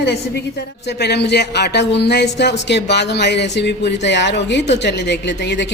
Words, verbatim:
Recipe की तरफ सबसे पहले मुझे आटा गूंदना है इसका, उसके बाद हमारी रेसिपी पूरी तैयार होगी। तो चलिए देख लेते हैं। ये देखिए